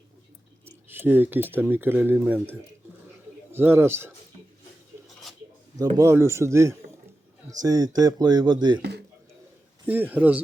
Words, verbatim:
ще якісь там мікроелементи. Зараз добавлю сюди цієї теплої води і роз,